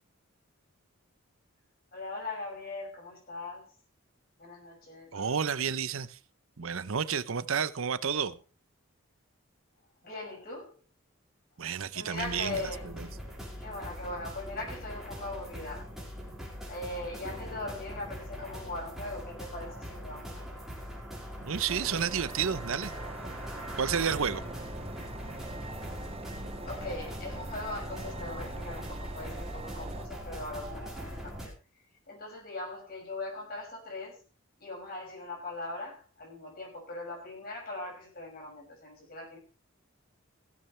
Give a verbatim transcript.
Hola, hola Gabriel, ¿cómo estás? Buenas noches. Hola, bien, dicen. Buenas noches, ¿cómo estás? ¿Cómo va todo? Bien, ¿y tú? Bueno, aquí Pues también mira bien, gracias a que, Dios. qué bueno, qué bueno. Pues mira que estoy un poco aburrida. Eh, y antes de dormir me apetece como jugar un juego. ¿Qué te parece si jugamos? Uy, sí, suena divertido, dale. ¿Cuál sería el juego? Ok, es un juego, entonces te lo voy a explicar un poco. Puede ser un poco confuso, pero ahora vamos a entender rápido. Entonces digamos que yo voy a contar hasta tres y vamos a decir una palabra al mismo tiempo, pero la primera palabra que se te venga a la mente, o sea, ni siquiera ti.